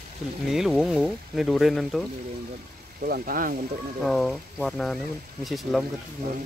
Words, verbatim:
ní là uống ngủ nên đồ lên nên tốt. Có làn thang còn tốt nữa. Ờ, hoạt nào nữa, mình chỉ làm cái